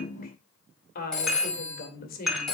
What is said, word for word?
I was thinking done the same.